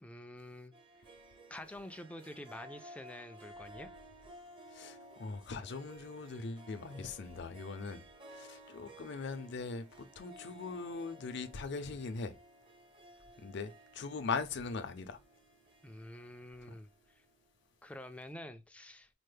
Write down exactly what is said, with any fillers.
음, 가정주부들이 많이 쓰는 물건이야? 어, 가정주부들이 많이 쓴다. 이거는 조금 애매한데 보통 주부들이 타겟이긴 해. 근데 주부만 쓰는 건 아니다. 음, 그러면은